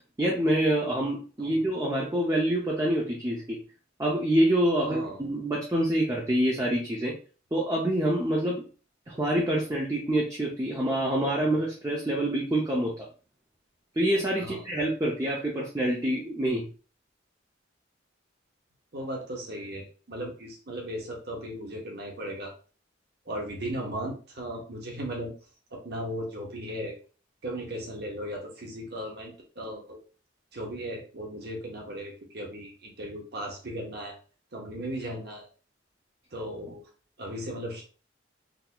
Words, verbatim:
यार मैं हम ये जो हमारे को वैल्यू पता नहीं होती चीज़ की। अब ये जो अगर हाँ, बचपन से ही करते ये सारी चीज़ें, तो अभी हम मतलब हमारी पर्सनैलिटी इतनी अच्छी होती, हमा हमारा मतलब स्ट्रेस लेवल बिल्कुल कम होता। तो ये सारी हाँ, चीज़ें हेल्प करती है आपकी पर्सनैलिटी में ही। वो बात तो सही है। मतलब इस मतलब ये सब तो अभी मुझे करना ही पड़ेगा। और विद इन अ मंथ मुझे मतलब अपना वो जो भी है, कम्युनिकेशन ले लो या तो फिजिकल मेंटल जो भी है वो मुझे करना पड़ेगा, क्योंकि अभी इंटरव्यू पास भी करना है, कंपनी में भी जाना है। तो अभी से मतलब